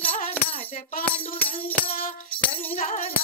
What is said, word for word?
रंगा